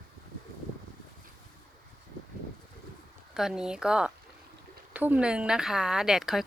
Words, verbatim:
ตอนนี้ก็ทุ่มหนึ่งนะคะแดดค่